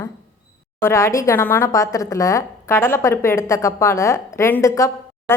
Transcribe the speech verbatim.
ஒரு அடி கனமான பாத்திரத்தில் கடலைப்பருப்பு எடுத்த கப்பால் ரெண்டு கப்